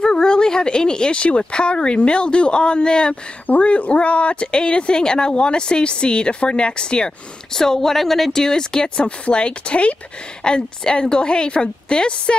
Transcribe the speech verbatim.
really have any issue with powdery mildew on them, root rot, anything, and I want to save seed for next year. So what I'm going to do is get some flag tape and and go, hey, from this